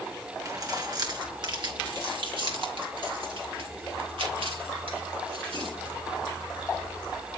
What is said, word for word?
(no speech)